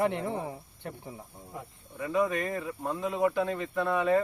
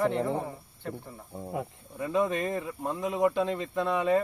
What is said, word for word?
నేను చెప్తున్నా. రెండోది మందులు కొట్టని విత్తనాలే